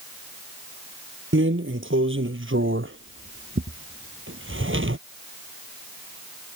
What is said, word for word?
Opening and closing a drawer.